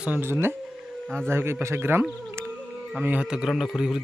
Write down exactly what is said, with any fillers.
জন্য। যাই হোক এই পাশে গ্রাম, আমি হয়তো গ্রামটা ঘুরে ঘুরে